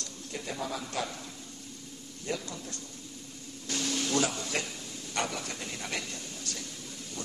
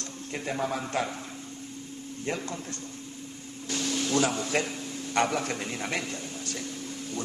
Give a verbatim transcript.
que te amamantaron. Y él contestó. Una mujer habla femeninamente, además, ¿eh?